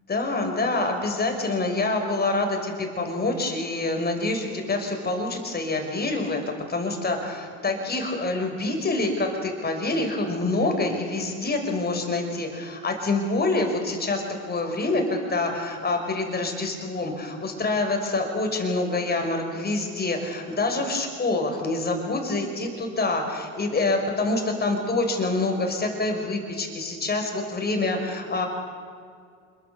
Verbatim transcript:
Да, да, обязательно. Я была рада тебе помочь и надеюсь, у тебя все получится. Я верю в это, потому что таких э, любителей, как ты, поверь, их много, и везде ты можешь найти. А тем более вот сейчас такое время, когда а, перед Рождеством устраивается очень много ярмарок везде, даже в школах. Не забудь зайти туда, и, э, потому что там точно много всякой выпечки. Сейчас вот время а,